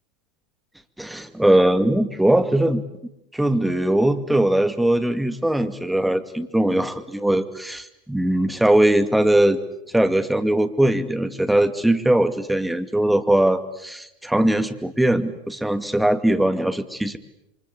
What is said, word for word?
呃，那主要其实就旅游对我来说，就预算其实还挺重要的，因为嗯，夏威夷它的价格相对会贵一点，而且它的机票我之前研究的话，常年是不变的，不像其他地方，你要是提前